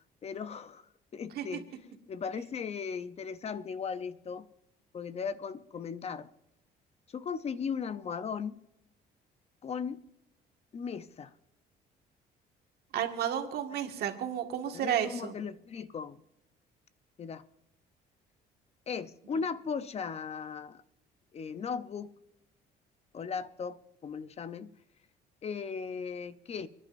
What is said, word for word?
Pero este, me parece interesante igual esto, porque te voy a con- comentar. Yo conseguí un almohadón con mesa. Almohadón con mesa, ¿cómo, cómo A será ver cómo te eso? lo explico. Mirá. Es una polla eh, notebook o laptop, como le llamen, eh, que